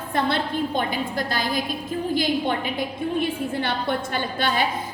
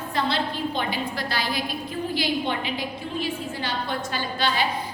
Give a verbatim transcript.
Summer की importance बताई है कि क्यों ये इम्पोर्टेंट है, क्यों ये सीज़न आपको अच्छा लगता है।